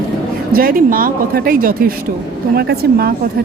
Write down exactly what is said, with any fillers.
জয়াদি মা কথাটাই যথেষ্ট, তোমার কাছে মা কথা